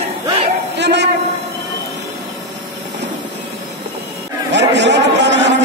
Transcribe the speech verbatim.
వారికి ఎలాంటి ప్రాణహాని